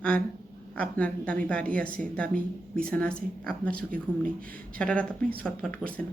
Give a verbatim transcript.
আর আপনার দামি বাড়ি আছে, দামি বিছানা আছে, আপনার চোখে ঘুম নেই, সারা রাত আপনি ছটফট করছেন।